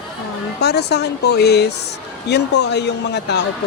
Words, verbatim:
Um, para sa akin po is, yun po ay yung mga tao po